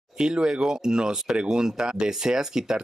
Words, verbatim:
Y luego nos pregunta, ¿deseas quitar